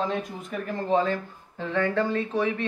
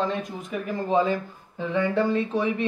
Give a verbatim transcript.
Choose करके मंगवा लें। रैंडमली कोई भी